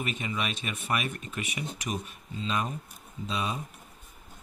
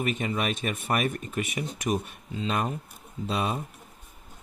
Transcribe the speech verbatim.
we can write here five equation two. Now the